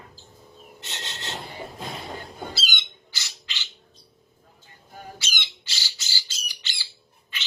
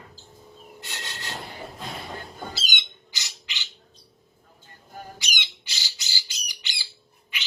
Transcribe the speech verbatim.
(no speech)